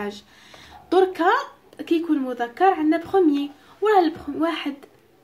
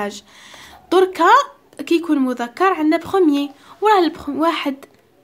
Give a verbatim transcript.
دركا كي يكون مذكر عندنا بخوميي وراه واحد